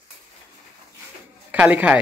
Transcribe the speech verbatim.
खाली खाए